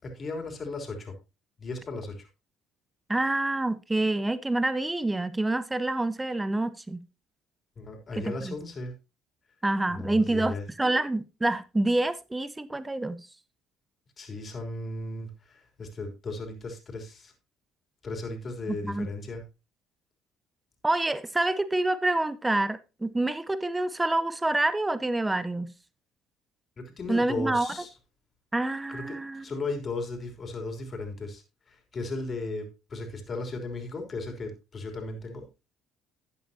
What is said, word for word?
Aquí ya van a ser las ocho, diez para las ocho. Ah, okey. Ay, qué maravilla. Aquí van a ser las once de la noche. No, ¿Qué allá te a las parece? once. Ajá, No, ya, veintidós, ya. son las las diez y cincuenta y dos. Sí, son este, dos horitas, tres, tres horitas de Ajá. diferencia. Oye, ¿sabes qué te iba a preguntar? ¿México tiene un solo uso horario o tiene varios? Creo que tiene ¿Una misma hora? dos. Creo que Ah, solo hay dos, de dif- o sea, dos diferentes. Que es el de, pues el que está en la Ciudad de México, que es el que pues yo también tengo.